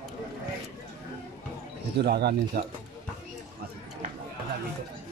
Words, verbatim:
Itu udah kan insya.